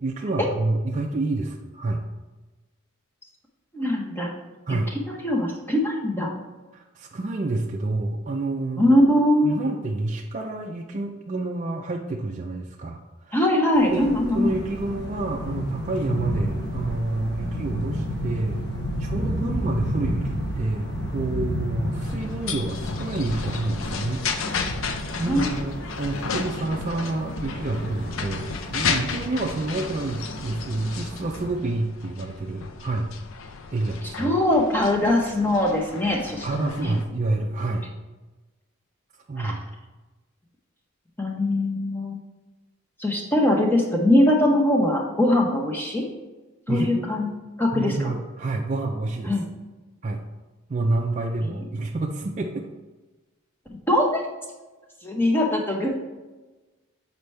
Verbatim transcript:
雪は意外といいです。はい。そうなんだ。雪の量は少ないんだ。少ないんですけど、あの、日本って西から雪雲が入ってくるじゃないですか。はいはい。で、その雪雲があの高い山であの雪を下ろして、ちょうど群馬で降る雪って、こう水分量が少ない雪だったんですよね。あの、とてもサラサラな雪が降るので、雪の量はそんな多くないんですけど、質はすごくいいって言われてる。はい。そう、パウダースノーですね。パウダースノー、いわゆる、はい。そうなんです。そしたらあれですか、新潟の方はご飯が美味しい？そういう感覚ですか？はい、ご飯美味しいです。はい。もう何杯でもいけますね。どんなに新潟と